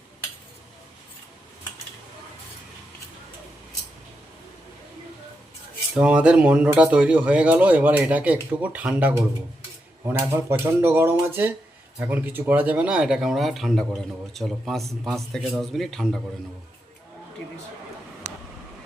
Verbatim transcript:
তো আমাদের মন্ডটা তৈরি হয়ে গেল। এবার এটাকে একটুকু ঠান্ডা করব, কারণ এখন প্রচণ্ড গরম আছে, এখন কিছু করা যাবে না, এটাকে আমরা ঠান্ডা করে নেব। চলো পাঁচ পাঁচ থেকে দশ মিনিট ঠান্ডা করে নেব।